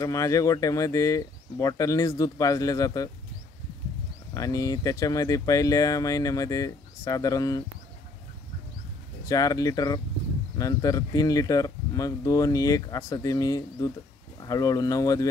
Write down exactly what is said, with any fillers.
तर माझ्या गोट्यामध्ये बॉटलनीच दूध पाजलं जातं आणि त्याच्यामध्ये पहिल्या महिन्यामध्ये साधारण चार लिटर, नंतर तीन लिटर, मग दोन एक असं ते मी दूध हळूहळू नव्वद